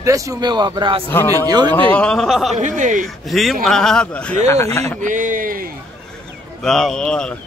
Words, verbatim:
Deixa o meu abraço. Oh, rimei. Eu rimei. Oh, eu rimei. Rimada. Eu rimei. Da hora.